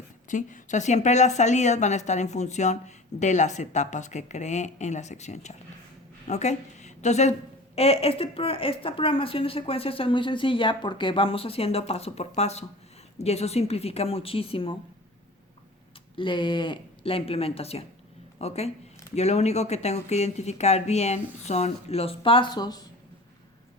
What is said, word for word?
¿sí? O sea, siempre las salidas van a estar en función de las etapas que cree en la sección chart. ¿Ok? Entonces, este, esta programación de secuencias es muy sencilla porque vamos haciendo paso por paso. Y eso simplifica muchísimo le, la implementación. ¿Ok? Yo lo único que tengo que identificar bien son los pasos